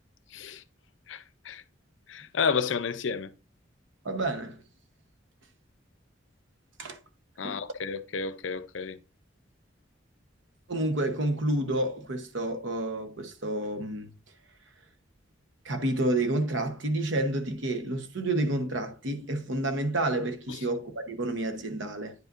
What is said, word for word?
Allora possiamo andare insieme. Va bene. Ah, ok, ok, ok, ok. Comunque concludo questo, uh, questo mh, capitolo dei contratti dicendoti che lo studio dei contratti è fondamentale per chi si occupa di economia aziendale.